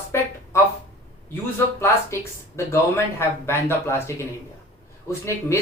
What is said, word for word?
aspect of use of plastics, the government have banned the plastic in India. उसने एक